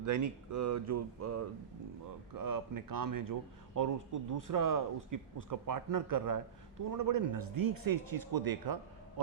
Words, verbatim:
दैनिक जो अपने काम हैं जो, और उसको दूसरा उसकी उसका पार्टनर कर रहा है, तो उन्होंने बड़े नज़दीक से इस चीज़ को देखा